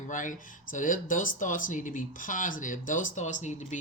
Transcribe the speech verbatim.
right? So th- those thoughts need to be positive. Those thoughts need to be